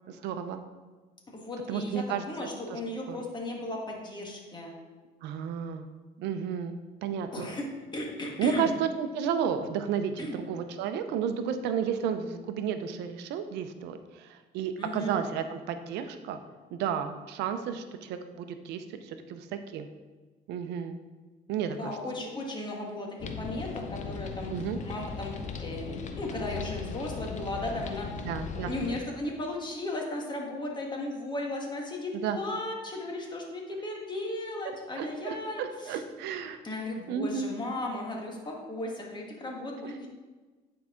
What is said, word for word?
Здорово. Вот, и Потому что, мне я так кажется, думаю, это что у тоже неё такое просто не было поддержки. А, мгм, понятно. Мне кажется, очень тяжело вдохновить другого человека, но, с другой стороны, если он в глубине души решил действовать и Мгм. оказалась рядом поддержка, да, шансы, что человек будет действовать, всё-таки высоки. Мгм. Мне так Да, кажется. очень очень много было таких моментов, которые там Мгм. мама там, э, ну, когда я уже взрослая была, да, там она: Да, да. "Не, у меня что-то не получилось там с работой, там уволилась". Она сидит, Да. плачет, говорит: "Что ж мне теперь делать? Ай-яй-яй". Я говорю: "Боже, Мгм. мама", говорю, "успокойся, говорю, этих работ будет"